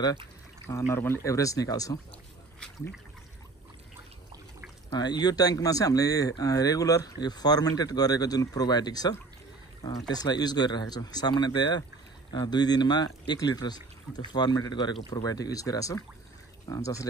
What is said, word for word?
Normally average निकाल्छौँ। यो ट्याङ्कमा चाहिँ हामीले रेगुलर यो फर्मेन्टेड गरेको जुन प्रोबायोटिक छ त्यसलाई युज गरिरहेको छौँ। सामान्यतया दुई दिनमा एक लिटर त्यो फर्मेन्टेड गरेको प्रोबायोटिक युज गरिरहेको छौँ, जसले